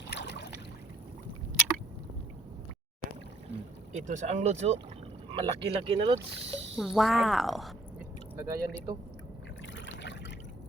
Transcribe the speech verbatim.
Ito sa ang lods, oh. Malaki-laki na lods. Wow. Lagayan dito.